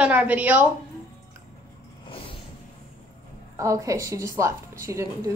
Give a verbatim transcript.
in our video. Okay, she just left, but she didn't do